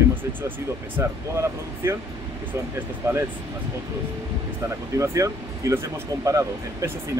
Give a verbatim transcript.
Lo que hemos hecho ha sido pesar toda la producción, que son estos palets más otros que están a continuación, y los hemos comparado en peso final